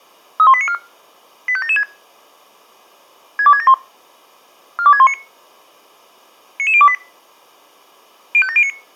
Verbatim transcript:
(no speech)